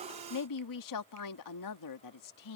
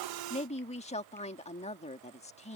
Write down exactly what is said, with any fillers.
Maybe we shall find another that is tame.